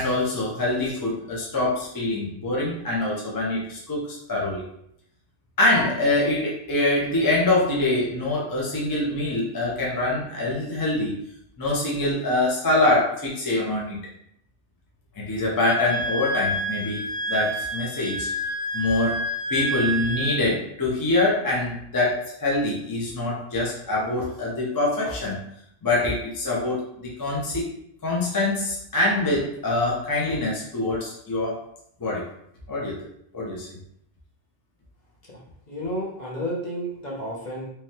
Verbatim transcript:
Also, healthy food uh, stops feeling boring and also when it cooks thoroughly. And uh, it, at the end of the day, no a single meal uh, can run health, healthy. No single uh, salad fixation on it. It is a pattern over time. Maybe that's message more people needed to hear, and that healthy is not just about uh, the perfection, but it's about the consi- constance and with uh, kindliness towards your body. What do you think? What do you say? Yeah. You know, another thing that often